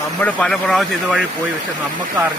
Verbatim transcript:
നമ്മൾ പല പ്രാവശ്യം ഇതുവഴി പോയി, പക്ഷെ നമുക്ക്